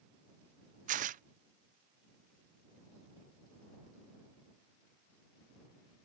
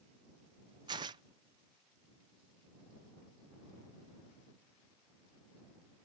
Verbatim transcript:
(no speech)